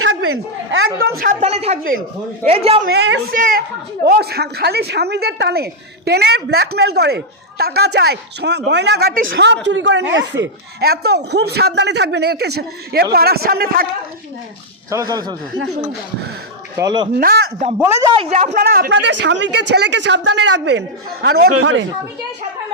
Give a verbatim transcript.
থাকবেন, একদম সাবধানে থাকবেন। এই যে মেয়ে এসছে, ও খালি স্বামীদের টানে টেনে ব্ল্যাকমেল করে, টাকা চায়, গয়নাগাটি সব চুরি করে নিয়ে এসছে। এত খুব সাবধানে থাকবেন। একে এ পাড়ার সামনে থাক না, বলে যাই যে আপনারা আপনাদের স্বামীকে ছেলেকে সাবধানে রাখবেন। আর ওর ঘরে